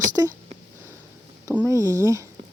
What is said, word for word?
то ми її